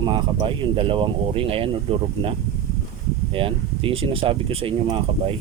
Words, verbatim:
mga kabay, yung dalawang o-ring, ayan, durog na. Ayan, ito yung sinasabi ko sa inyo mga kabay.